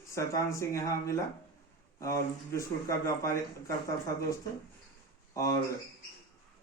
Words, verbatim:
शैतान सिंह यहाँ मिला और बिस्कुट का व्यापार करता था दोस्तों। और